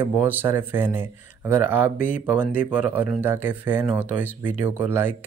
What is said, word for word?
बहुत सारे फ़ैन हैं। अगर आप भी पवनदीप और अरुणिता के फ़ैन हो तो इस वीडियो को लाइक